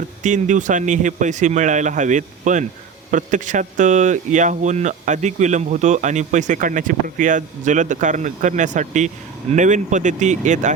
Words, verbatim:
तीन दिवसांनी हे पैसे मिळायला हवेत, पण प्रत्यक्षात याहून अधिक विलंब होतो आणि पैसे काढण्याची प्रक्रिया जलद कारण करण्यासाठी नवीन पद्धती येत आहेत.